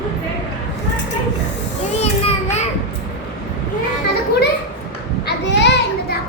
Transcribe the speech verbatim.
இது என்னது? அது கூட அது இந்த